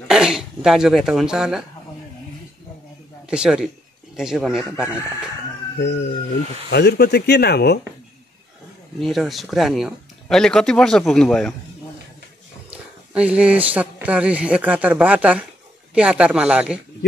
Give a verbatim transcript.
दाजुभाइ त हुन्छ होला त्यसरी त्यसो भनेर बनाइराखेँ। ए हुन्छ। हजुरको चाहिँ के नाम हो? मेरो शुक्रानी हो। अहिले कति वर्ष पुग्नु भयो? अहिले सत्तरी एकात्तर बहत्तर तिहत्तरमा लाग्यो।